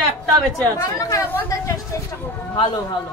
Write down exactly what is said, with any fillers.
একটা বেঁচে আছে ভালো ভালো